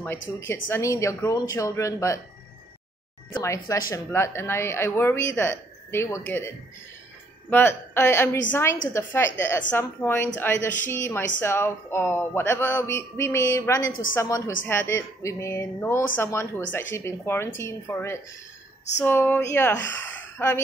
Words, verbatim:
My two kids, I mean, they're grown children, but it's my flesh and blood, and I, I worry that they will get it. But I, I'm resigned to the fact that at some point, either she, myself, or whatever, we, we may run into someone who's had it. We may know someone who has actually been quarantined for it. So, yeah, I mean,